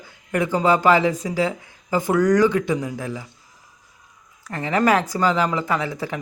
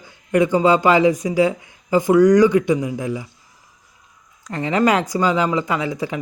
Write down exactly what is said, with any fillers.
എടുക്കുമ്പോൾ ആ പാലസിൻ്റെ ഫുള്ള് കിട്ടുന്നുണ്ടല്ലോ. അങ്ങനെ മാക്സിമം അത് നമ്മൾ തണലത്ത്